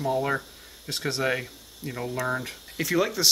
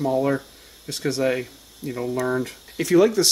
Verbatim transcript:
smaller just because I, you know, learned. If you like this